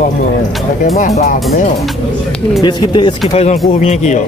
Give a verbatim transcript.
Aqui é mais largo, né? Ó. Esse, que tem, esse que faz uma curvinha aqui, ó.